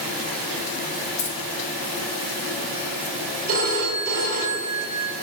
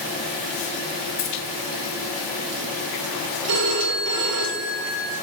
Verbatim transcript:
(no speech)